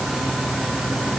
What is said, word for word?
(no speech)